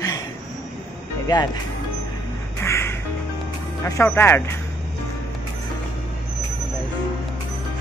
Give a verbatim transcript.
My God, I'm so tired.